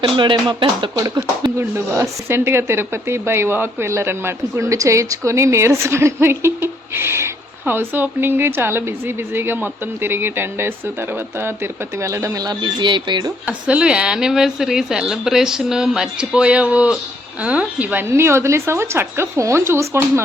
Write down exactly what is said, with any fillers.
పిల్లోడేమో పెద్ద కొడుకు గుండు బాస్ రీసెంట్గా తిరుపతి బై వాక్ వెళ్ళారనమాట. గుండు చేయించుకొని నీరసపడిపోయి హౌస్ ఓపెనింగ్ చాలా బిజీ బిజీగా మొత్తం తిరిగి టెన్ డేస్ తర్వాత తిరుపతి వెళ్ళడం ఇలా బిజీ అయిపోయాడు. అసలు యానివర్సరీ సెలబ్రేషన్ మర్చిపోయావు, ఇవన్నీ వదిలేసావు, చక్కగా ఫోన్ చూసుకుంటున్నావు.